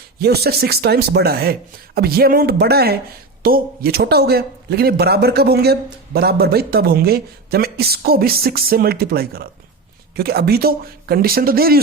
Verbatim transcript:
ये उससे six times बड़ा है। अब ये अमाउंट बड़ा है तो ये छोटा हो गया, लेकिन ये बराबर कब होंगे? बराबर भाई तब होंगे जब मैं इसको भी सिक्स से मल्टीप्लाई करा दूं, क्योंकि अभी तो कंडीशन तो दे दी